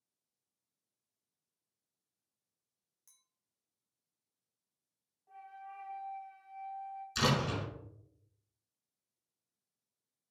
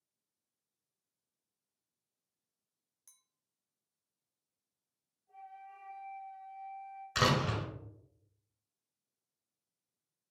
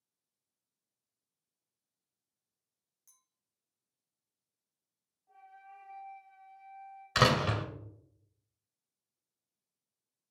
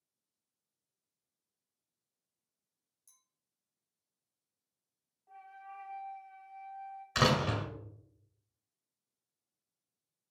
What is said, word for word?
(no speech)